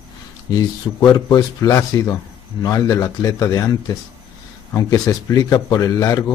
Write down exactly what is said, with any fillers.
y su cuerpo es flácido, no al del atleta de antes, aunque se explica por el largo